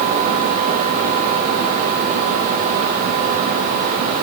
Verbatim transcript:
(no speech)